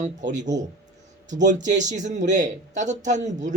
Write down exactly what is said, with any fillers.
버리고 두 번째 씻은 물에 따뜻한 물을